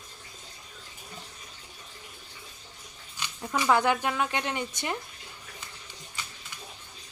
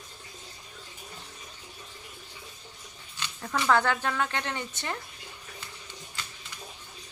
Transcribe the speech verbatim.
এখন ভাজার জন্য কেটে নিচ্ছে।